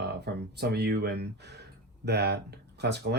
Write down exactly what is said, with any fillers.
uh, from some of you in that classical